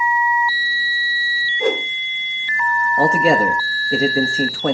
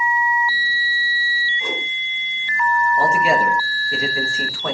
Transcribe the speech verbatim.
Altogether, it had been seen twenty